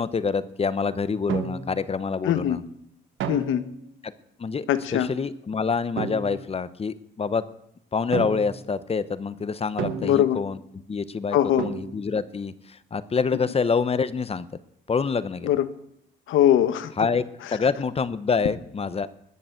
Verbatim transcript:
नव्हते करत, की आम्हाला घरी बोलवणं, कार्यक्रमाला हं, हं. बोलवणं. हं, हं. अ, म्हणजे अच्छा. स्पेशली मला आणि माझ्या वाईफला, की बाबा पाहुणे-रावळे असतात, काही येतात, मग तिथं सांगावं लागतं, ही बरोबर. कोण? ही याची हो, बायको, तर मग ही हो. गुजराती. आपल्याकडे कसं आहे लव्ह मॅरेज नाही सांगतात, पळून लग्न केलं. बरोबर. हो. हा एक सगळ्यात मोठा मुद्दा आहे माझा.